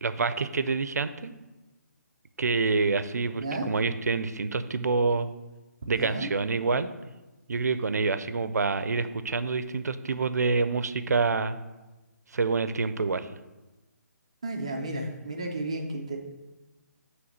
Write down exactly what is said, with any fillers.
los Vázquez que te dije antes, que así, porque ¿Ya? como ellos tienen distintos tipos de ¿Ya? canciones igual, yo creo que con ellos, así como para ir escuchando distintos tipos de música según el tiempo igual. Ah, ya, mira, mira qué bien, qué inte-